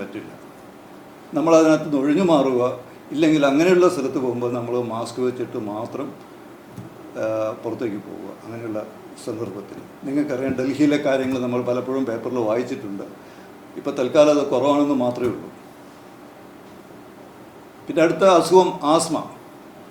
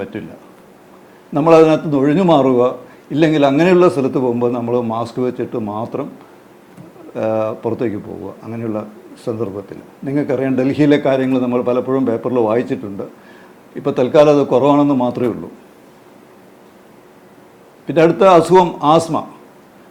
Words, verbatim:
പറ്റില്ല. നമ്മളതിനകത്ത് ഒഴിഞ്ഞു മാറുക, ഇല്ലെങ്കിൽ അങ്ങനെയുള്ള സ്ഥലത്ത് പോകുമ്പോൾ നമ്മൾ മാസ്ക് വെച്ചിട്ട് മാത്രം പുറത്തേക്ക് പോവുക. അങ്ങനെയുള്ള സന്ദർഭത്തിൽ നിങ്ങൾക്കറിയാം, ഡൽഹിയിലെ കാര്യങ്ങൾ നമ്മൾ പലപ്പോഴും പേപ്പറിൽ വായിച്ചിട്ടുണ്ട്. ഇപ്പോൾ തൽക്കാലം അത് കുറവാണെന്ന് മാത്രമേ ഉള്ളൂ. പിന്നെ അടുത്ത അസുഖം ആസ്മ.